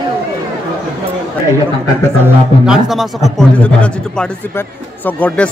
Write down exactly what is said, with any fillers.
Guys, nama support itu kita jitu participate. So God bless.